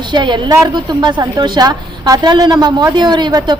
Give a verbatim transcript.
ವಿಷಯ ಎಲ್ಲರಿಗೂ ತುಂಬಾ ಸಂತೋಷ. ಅದರಲ್ಲೂ ನಮ್ಮ ಮೋದಿಯವರು ಇವತ್ತು